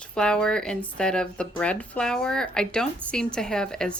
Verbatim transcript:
flour instead of the bread flour. I don't seem to have as